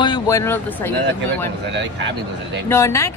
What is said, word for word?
Muy buenos los desayunos, muy buenos. No, nada